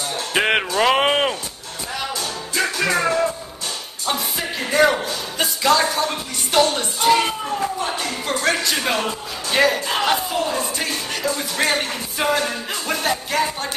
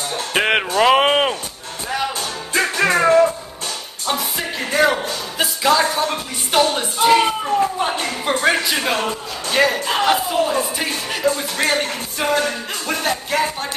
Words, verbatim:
Dead wrong! I'm sick and ill. This guy probably stole his teeth from fucking Ferrigino. Yeah, I saw his teeth. It was really concerning. With that gap, I